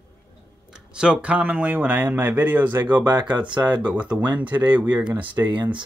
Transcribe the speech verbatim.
So commonly when I end my videos, I go back outside, but with the wind today, we are going to stay inside.